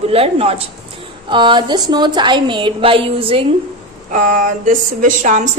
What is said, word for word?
notch. Uh, this notes I made by using uh, this Vishram